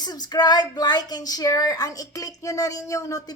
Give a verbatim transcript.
subscribe, like, and share, and i-click nyo na rin yung notification